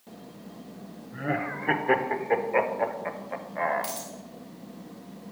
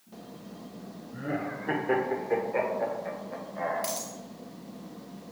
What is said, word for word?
(no speech)